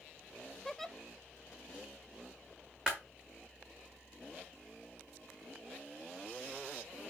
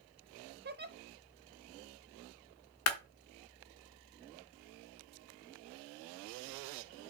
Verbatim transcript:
(no speech)